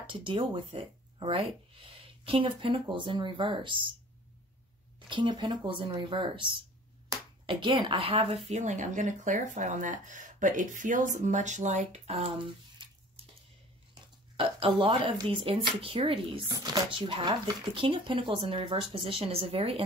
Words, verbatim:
to deal with it, all right? King of Pentacles in reverse. The King of Pentacles in reverse. Again, I have a feeling, I'm going to clarify on that, but it feels much like um, a, a lot of these insecurities that you have. The, the King of Pentacles in the reverse position is a very